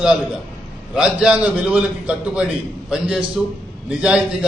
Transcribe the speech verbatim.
రాజ్యాంగ విలువలకి కట్టుబడి పనిచేస్తూ నిజాయితీగా